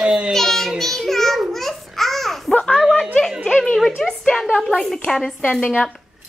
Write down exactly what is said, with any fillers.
Standing up with us. Well, I want J Jamie, would you stand up like the cat is standing up?